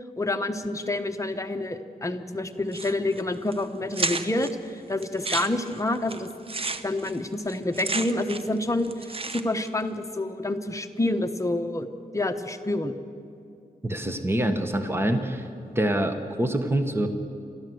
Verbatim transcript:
Oder an manchen Stellen, wenn ich meine dahin an zum Beispiel eine Stelle lege, mein Körper komplett rebelliert, dass ich das gar nicht mag, also das dann man, ich muss dann nicht mehr wegnehmen. Also es ist dann schon super spannend, das so damit zu spielen, das so ja, zu spüren. Das ist mega interessant, vor allem der große Punkt, so